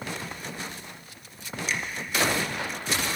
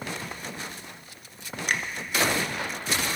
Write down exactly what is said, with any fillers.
(no speech)